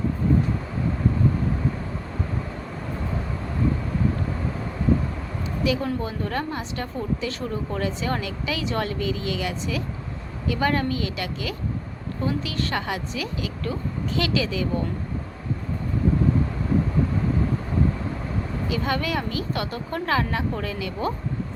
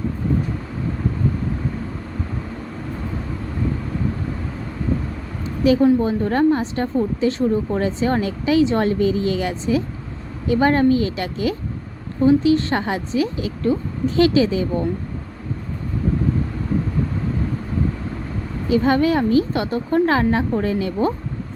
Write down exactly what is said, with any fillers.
দেখুন বন্ধুরা, মাছটা ফুটতে শুরু করেছে, অনেকটাই জল বেরিয়ে গেছে। এবার আমি এটাকে খুন্তির সাহায্যে একটু ঘেঁটে দেব। এভাবে আমি ততক্ষণ রান্না করে নেব